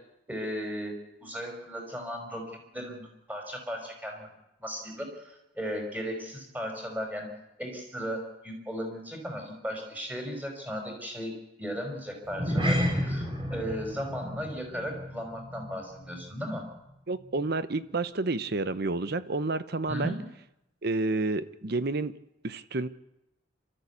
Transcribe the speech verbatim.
e, uzaya fırlatılan roketlerin parça parça kendini tutması gibi e, gereksiz parçalar, yani ekstra yük olabilecek ama ilk başta işe yarayacak, sonra da işe yaramayacak parçaları e, zamanla yakarak kullanmaktan bahsediyorsun, değil mi? Yok, onlar ilk başta da işe yaramıyor olacak. Onlar Hı tamamen hı. e, geminin üstün